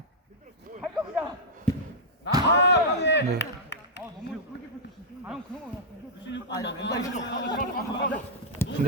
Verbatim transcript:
네. 아, 너무 골키퍼 출신. 아, 형 그런 거. 아, 나 왼발이